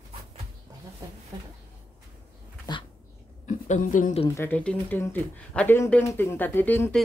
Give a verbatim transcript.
ดึงดึงดึงแต่ดึงดึงดึงอ่ะดึงดึงดึงแต่ดึงดึง